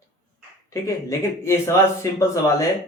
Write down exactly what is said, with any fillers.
ठीक है, लेकिन ये सवाल सिंपल सवाल है